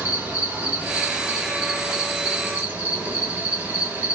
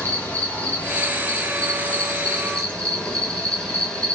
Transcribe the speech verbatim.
(no speech)